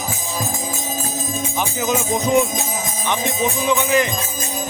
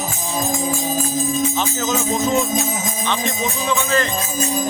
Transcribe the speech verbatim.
আপনি ওখানে বসুন, আপনি বসুন ওখানে।